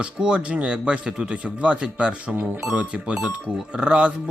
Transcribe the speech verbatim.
Пошкодження, як бачите, тут ось в двадцять першому році по задку раз